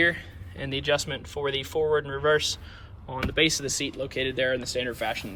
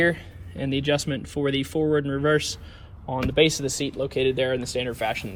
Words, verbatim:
here, and the adjustment for the forward and reverse on the base of the seat located there in the standard fashion.